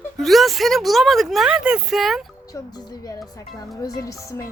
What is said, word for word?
Rüya seni bulamadık. Neredesin? Çok gizli bir yere saklandım. Özel üstüme